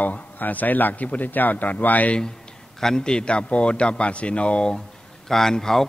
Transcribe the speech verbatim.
อาศัยหลักที่พระพุทธเจ้าตรัสไว้ขันติตาโปตปัสสิโนการเผา